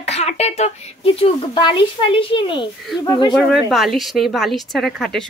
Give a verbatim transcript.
খাটে তো কিছু বালিশ ফালিশই নেই, কিভাবে শোবে? বালিশ নেই, বালিশ ছাড়া খাটে